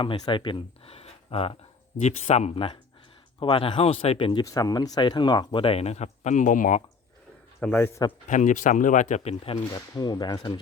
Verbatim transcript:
ทำให้ใส่เป็นยิบซ้ำนะเพราะว่าถ้าเฮาใส่เป็นยิบซ้ำมันใส่ทั้งนอกบ่ได้นะครับมันบ่เหมาะสำหรับแผ่นยิบซ้ำหรือว่าจะเป็นแผ่นแบบหู้แบบสัน